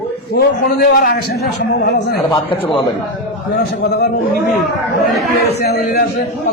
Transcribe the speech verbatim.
কোনো দেওয়ার আগে শেষ সম্ভব ভালো আছে না ভাত খাচ্ছে কথা বলি কথা নিবি আছে